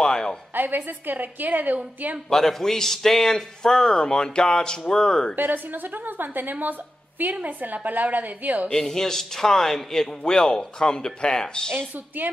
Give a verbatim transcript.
while. Hay veces que requiere de un tiempo. But if we stand firm on God's word, pero si nosotros nos mantenemos firmes en la palabra de Dios, in His time it will come to pass. En su tiempo